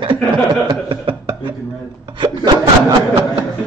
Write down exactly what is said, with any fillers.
Pink and red.